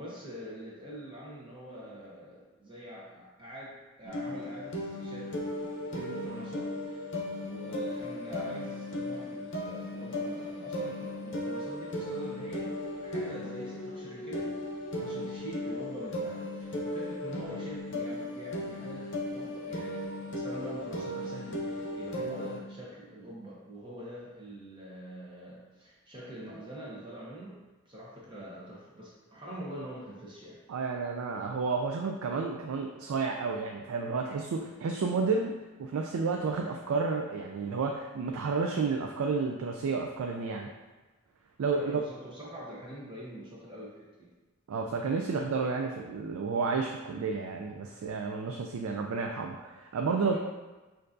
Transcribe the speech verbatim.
بس اللي اتقال عنه ان هو زي قاعد عمل قاعدة اكتشاف في الدراسات، وكان عايز اصلا الدراسات دي بتستخدم هي حاجه زي ستراكشر كده عشان تشيل البابا بتاعها. فكرة ان هو شيل يعني يعني يعني استخدم بقى دراسات عشان يبقى هو ده شكل القبه وهو ده شكل المخزنه اللي طالع منه. بصراحه فكره تحفه، بس حرام والله ان هو ما تنفذش يعني. اه يعني انا هو هو شكله كمان كمان صايع قوي يعني، فاهم اللي هو تحسه تحسه موديل، وفي نفس الوقت واخد افكار يعني اللي هو ما تحررش من الافكار التراثيه وافكار دي يعني. لو ايوه لو بالظبط. وبصراحه عبد الحليم ابراهيم شاطر قوي في الحته دي. اه بصراحه كان نفسي نحضره يعني في ال- وهو عايش في الكليه يعني، بس يعني ملناش نصيب يعني، ربنا يرحمه. آه، برضه لو